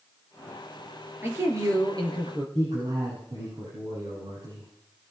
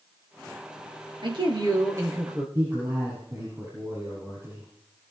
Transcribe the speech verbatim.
I give you in conclusion. Be glad, very quick while you're working.